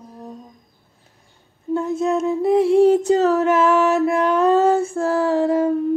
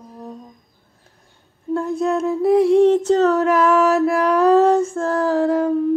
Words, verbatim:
नजर नहीं चुराना सनम।